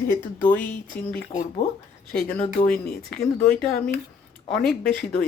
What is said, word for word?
যেহেতু দই চিংড়ি করব সেই জন্য দই নিয়েছি, কিন্তু দইটা আমি অনেক বেশি দই